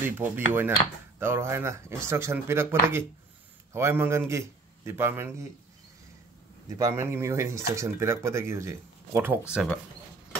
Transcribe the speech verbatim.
ꯄꯣꯞꯂꯤ ꯑꯣꯏꯅ ꯇꯧꯔꯣ ꯍꯥꯏꯅ ꯏꯟꯁꯇ꯭ꯔꯛꯁꯟ ꯄꯤꯔꯛꯄꯗꯒꯤ ꯍꯋꯥꯏ ꯃꯪꯒꯟꯒꯤ ꯗꯤꯄꯥꯔꯠꯃꯦꯟꯒꯤ ꯗꯤꯄꯥꯔꯠꯃꯦꯟꯒꯤ ꯃꯤꯑꯣꯏꯅ ꯏꯟꯁꯇ꯭ꯔꯛꯁꯟ ꯄꯤꯔꯛꯄꯗꯒꯤ ꯍꯧꯖꯤꯛ ꯀꯣꯊꯣꯛꯆꯕ